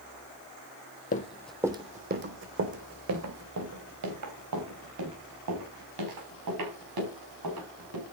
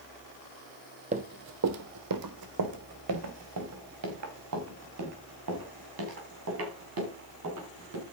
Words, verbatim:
(no speech)